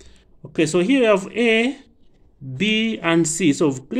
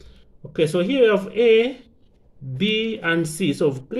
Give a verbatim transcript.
Okay, so here you have A, B, and C. So